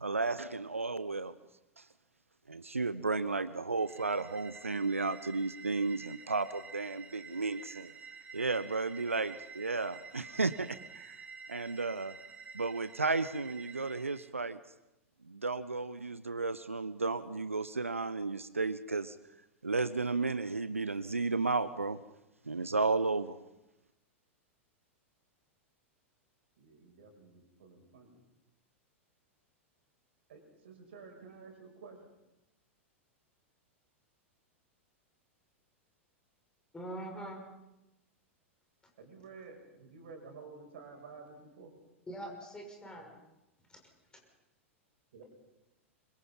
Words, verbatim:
Alaskan oil wells. And she would bring like the whole fly, the whole family out to these things and pop up damn big minks. And yeah, bro, it'd be like, yeah. and, uh, but with Tyson, when you go to his fights, don't go use the restroom. Don't, you go sit down and you stay, because less than a minute, he'd be done Z'd him out, bro. And it's all over. Yeah, he definitely was full of fun. Hey, Sister Charity, can I ask you a question? Uh-huh. Have you read, have you read the whole entire Bible before? Yep, six times. Yep.